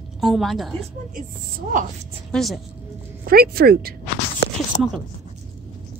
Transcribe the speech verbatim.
Oh my god. This one is soft. What is it? Grapefruit. Can't smoke it.